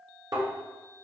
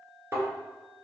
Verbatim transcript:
(no speech)